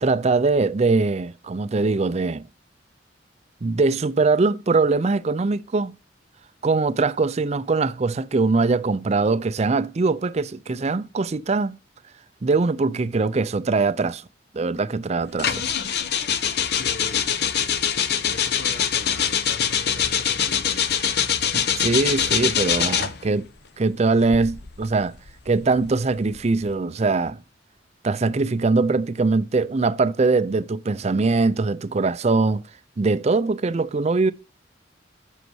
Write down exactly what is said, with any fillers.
trata de, de, ¿cómo te digo? De, de superar los problemas económicos con otras cosas y no con las cosas que uno haya comprado, que sean activos, pues que, se- que sean cositas de uno, porque creo que eso trae atraso, de verdad que trae atraso. Sí, sí, pero ¿qué, qué tal es? O sea, ¿qué tanto sacrificio? O sea, estás sacrificando prácticamente una parte de, de tus pensamientos, de tu corazón, de todo, porque es lo que uno vive.